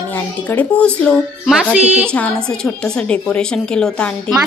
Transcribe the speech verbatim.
आणि आंटीकडे पोहोचलो. मासी किती छान असं छोटंसं डेकोरेशन केलं होतं आंटी.